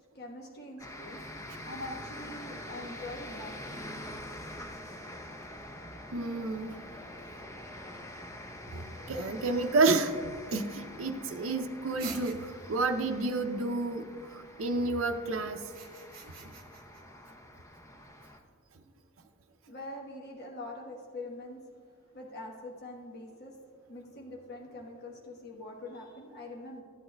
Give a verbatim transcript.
chemistry in school, and actually I enjoyed Che- Chemical, it is cool too. What did you do in your class? where we did a lot of experiments with acids and bases, mixing different chemicals to see what would happen. I remember